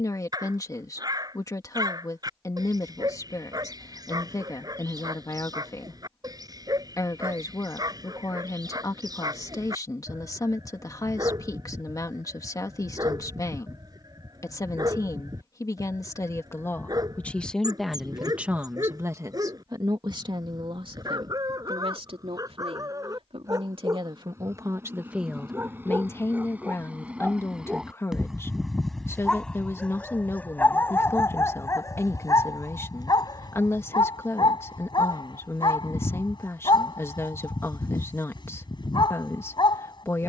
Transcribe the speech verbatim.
extraordinary adventures which are told with inimitable spirit and vigour in his autobiography. Arago's work required him to occupy stations on the summits of the highest peaks in the mountains of southeastern Spain. At seventeen, he began the study of the law, which he soon abandoned for the charms of letters. But notwithstanding the loss of him, the rest did not flee, but running together from all parts of the field, maintained their ground with undaunted courage, so that there was not a nobleman who thought himself of any consideration, unless his clothes and arms were made in the same fashion as those of Arthur's knights. Rose, boyar